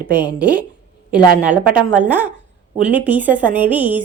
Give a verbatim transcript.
కలిపేయండి. ఇలా నలపటం వలన ఉల్లి పీసెస్ అనేవి